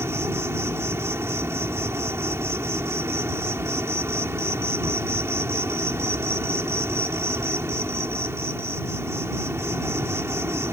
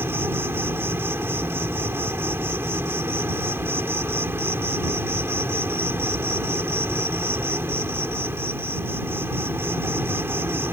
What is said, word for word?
(no speech)